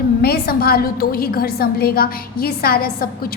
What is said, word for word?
मैं संभालूँ तो ही घर संभलेगा, ये सारा सब कुछ